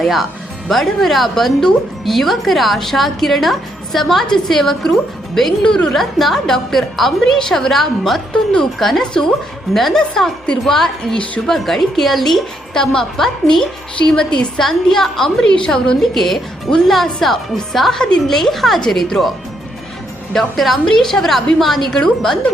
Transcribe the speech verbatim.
ಬಡವರ ಬಂಧು, ಯುವಕರ ಆಶಾಕಿರಣ, ಸಮಾಜ ಸೇವಕರು, ಬೆಂಗಳೂರು ರತ್ನ ಡಾಕ್ಟರ್ ಅಂಬರೀಶ್ ಅವರ ಮತ್ತೊಂದು ಕನಸು ನನಸಾಗ್ತಿರುವ ಈ ಶುಭ ಗಳಿಗೆಯಲ್ಲಿ ತಮ್ಮ ಪತ್ನಿ ಶ್ರೀಮತಿ ಸಂಧ್ಯಾ ಅಂಬರೀಶ್ ಅವರೊಂದಿಗೆ ಉಲ್ಲಾಸ ಉತ್ಸಾಹದಿಂದಲೇ ಹಾಜರಿದ್ರು. ಡಾಕ್ಟರ್ ಅಂಬರೀಶ್ ಅವರ ಅಭಿಮಾನಿಗಳು ಬಂದು